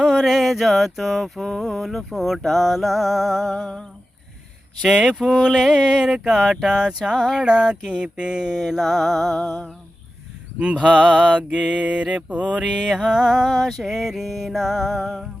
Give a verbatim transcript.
ওরে যত ফুল ফোটালা সে ফুলের কাটা ছাড়া কি পেলাম ভাগ্যের পরিহাসেরই না।